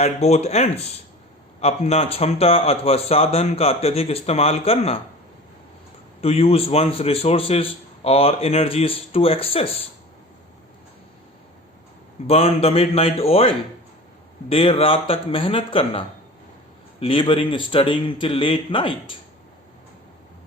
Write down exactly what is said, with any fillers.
At both ends, अपना क्षमता अथवा साधन का अत्यधिक इस्तेमाल करना। टू यूज वंस रिसोर्सेज और energies to access. Burn the midnight oil, देर रात तक मेहनत करना। Labouring studying till late night.